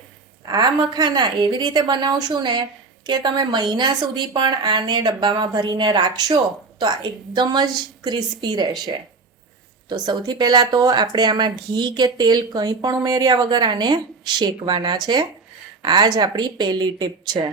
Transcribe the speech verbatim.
આ મખાના એવી રીતે બનાવશું ને કે તમે મહિના સુધી પણ આને ડબ્બામાં ભરીને રાખશો તો એકદમ જ ક્રિસ્પી રહેશે. તો સૌથી પહેલાં તો આપણે આમાં ઘી કે તેલ કંઈ પણ ઉમેર્યા વગર આને શેકવાના છે. આ જ આપણી પહેલી ટીપ છે.